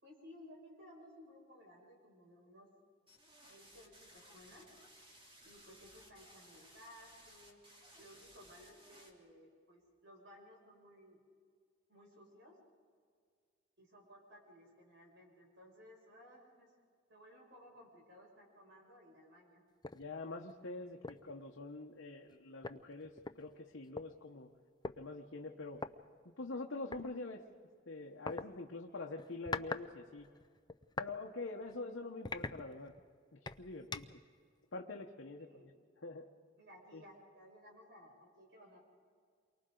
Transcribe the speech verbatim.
Pues sí, usualmente vamos un grupo grande, como de unos veinte, veinte personas, y pues ellos ahí se amenazarse. Lo único malo es que, pues, los baños son muy, muy sucios y son portátiles generalmente. Entonces, uh, es, se vuelve un poco complicado estar tomando e ir al baño. Ya más ustedes de que cuando son eh, las mujeres, creo que sí, ¿no? Es como temas de higiene, pero pues nosotros los hombres ya ves, este, a veces incluso para hacer fila es menos y así. Pero ok, eso, eso no me importa, la verdad. Es divertido. Es parte de la experiencia también. Mira, aquí ya, ya llegamos a aquí que bajar.